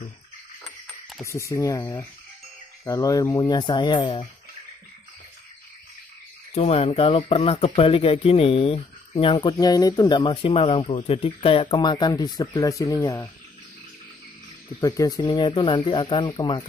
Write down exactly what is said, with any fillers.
posisinya ya, kalau ilmunya saya ya. Cuman kalau pernah kebalik kayak gini, nyangkutnya ini tuh tidak maksimal Kang Bro, jadi kayak kemakan di sebelah sininya, di bagian sininya itu nanti akan kemakan.